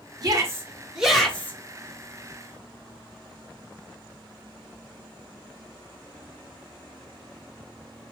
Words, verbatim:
Yes! Yes!